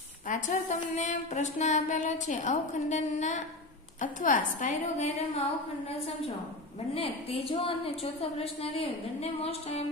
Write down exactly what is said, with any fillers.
પાછળ તમને પ્રશ્ન આપેલો છે, અવખંડનના અથવા સ્પાયરોગેરામાં અવખંડન સમજાવો. બંને ત્રીજો અને ચોથો પ્રશ્ન રહ્યો બંને મોસ્ટ